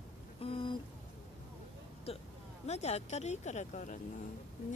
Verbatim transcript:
うんとまだ明るいからかな。